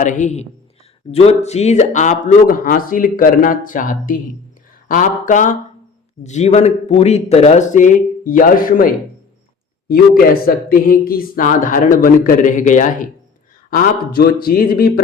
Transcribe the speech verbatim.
रहे हैं, जो चीज आप लोग हासिल करना चाहते हैं, आपका जीवन पूरी तरह से यशमय, यूं कह सकते हैं कि साधारण बनकर रह गया है। आप जो चीज भी